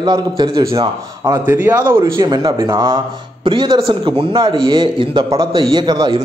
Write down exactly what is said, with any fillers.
எல்லாருக்கும் தெரிஞ்ச விஷயம் தான். ஆனால் தெரியாத ஒரு விஷயம் என்ன அப்படின்னா, பிரியதர்ஷனுக்கு முன்னாடியே இந்த படத்தை இயக்கிறதா